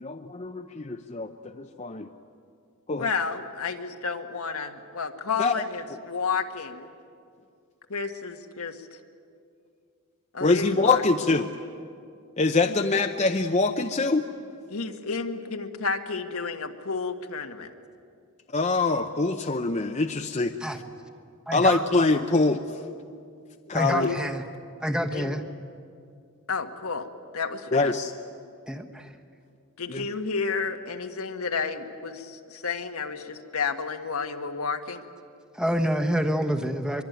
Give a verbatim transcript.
Don't want to repeat herself. That is fine. Oh. Well, I just don't want to. Well, Colin no. is walking. Chris is just. Oh, where's he walking to? Is that the map that he's walking to? He's in Kentucky doing a pool tournament. Oh, pool tournament. Interesting. Ah, I, I like playing pool. I got here. I got here. Oh, cool. That was nice. Yep. Did you hear anything that I was saying? I was just babbling while you were walking. Oh, no, I heard all of it about